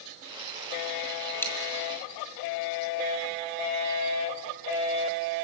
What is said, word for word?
(no speech)